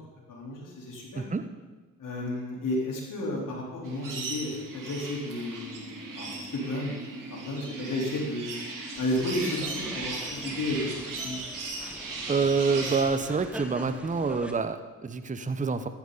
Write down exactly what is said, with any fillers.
Pardon, déjà c'est c'est super. Mmh mh. Hem et est-ce que, heu, par rapport au manque d'idées, est-ce que tu as déjà essayé de alors est-ce que quand même alors quand même, est-ce que tu as déjà essayé de, bah, de trouver des solutions pour avoir plus d'idées, heu, plus facilement? Heu, bah, c'est vrai que, bah, maintenant, heu, bah, vu que je suis un peu dans l'infor